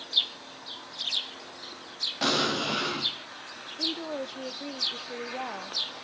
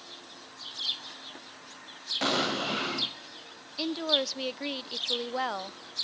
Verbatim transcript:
Indoors we agreed equally well.